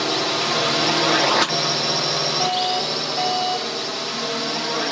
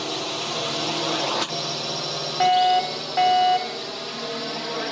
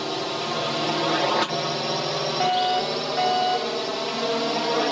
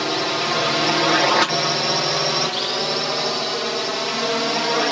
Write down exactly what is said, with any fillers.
(no speech)